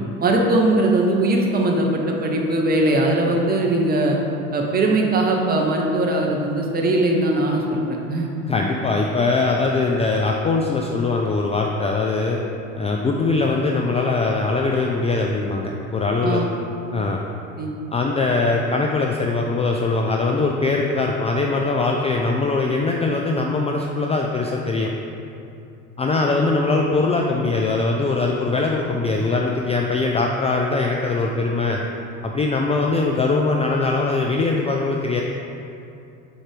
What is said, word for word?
மருத்துவம்ங்கிறது வந்து உயிர் சம்மந்தப்பட்ட படிப்பு, வேலை. அதில வந்து நீங்க அ பெருமைக்காக ப மருத்துவர் ஆகுறது வந்து சரியில்லைன்னு தான் நானும் சொல்றேன். கண்டிப்பா. இப்ப அதாவது இந்த அக்கவுண்ட்ஸ்ல சொல்லுவாங்க ஒரு வார்த்தை. அதாவது அ குட்வில்ல வந்து நம்மளால அளவிடவே முடியாது அப்டிம்பாங்க. ஒரு ஆ. அலுவலக அ ம். அந்த கணக்கு வழக்கு சரி பார்க்கும்போது அத சொல்லுவாங்க. அத வந்து ஒரு பேருக்கு தான் இருக்கும். அதே மாரி தான் வாழ்க்கையில நம்மளோட எண்ணங்கள் வந்து நம்ம மனசுக்குள்ள தான் அது பெருசா தெரியும். ஆனா, அத வந்து நம்மளால பொருளாக்க முடியாது. அத வந்து ஒரு அதுக்கு ஒரு விலை குடுக்க முடியாது. உதாரணத்துக்கு என் பையன் டாக்டரா இருந்தா எனக்கு அதுல ஒரு பெருமை. அப்படின்னு நம்ம வந்து கர்வமா நடந்தாலும், அது வெளிய இருந்து பார்க்கும்போது தெரியாது.